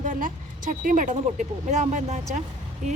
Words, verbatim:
തന്നെ ചട്ടിയും പെട്ടെന്ന് പൊട്ടിപ്പോവും. ഇതാകുമ്പോൾ എന്താ വെച്ചാൽ ഈ